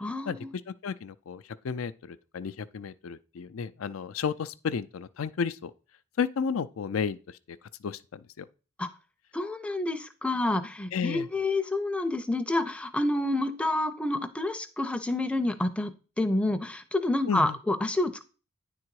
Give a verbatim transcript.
まあ、陸あ上競技のこうひゃくメートルとかにひゃくメートルっていうね、あの、ショートスプリントの短距離走、そういったものをこうメインとして活動してたんですよ。あ、あ、そうなんですか。へええ。え、そうなんですね。じゃあ、あの、また、この新しく始めるにあたっても、ちょっとなんか、うんうん。こう足をつ